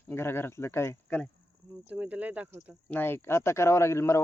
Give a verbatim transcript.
घराघरातलं काय का नाही तुम्ही तर लय दाखवता नाही आता करावं लागेल मला